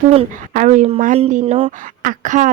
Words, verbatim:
সপোন আৰু ইমান দিনৰ আশা